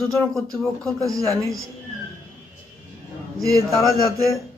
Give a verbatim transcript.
ঊর্ধ্বতন কর্তৃপক্ষের কাছে জানিয়েছি যে তারা যাতে